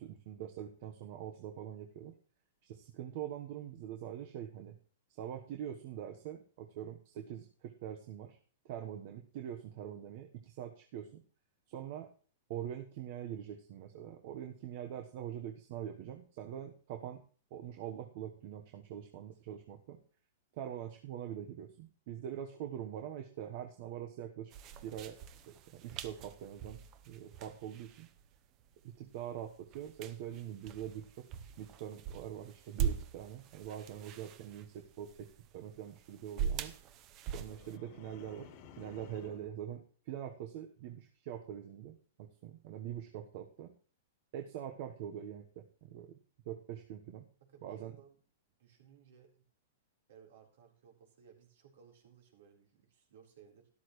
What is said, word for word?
İşte üstünü gösterdikten sonra altıda falan yapıyorlar. İşte sıkıntı olan durum bizde de sadece şey hani sabah giriyorsun derse atıyorum sekiz kırk dersin var. Termodinamik giriyorsun termodinamiğe iki saat çıkıyorsun. Sonra organik kimyaya gireceksin mesela. Organik kimya dersinde hoca diyor ki sınav yapacağım. Senden kafan olmuş allak bullak dün akşam çalışmanla çalışmaktan. Termodan çıkıp ona bile giriyorsun. Bizde birazcık o durum var ama işte her sınav arası yaklaşık bir aya, üç dört hafta en azından fark olduğu için bir tık daha rahatlatıyor. Senin söylediğin gibi bizde birçok miktarlar var işte bir iki tane. Yani bazen hoca kendi inisiyatif olup tek miktarına falan düşürdüğü oluyor ama sonra işte bir de finaller var. Finaller H L L. Zaten final haftası bir buçuk iki hafta bizim de maksimum. Yani bir buçuk hafta hatta. Hepsi arka arkaya oluyor genellikle. Yani böyle dört beş gün falan. Bakın bazen düşününce yani arka arkaya olması ya biz çok alıştığımız için böyle üç dört senedir